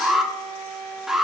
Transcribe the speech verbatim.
(no speech)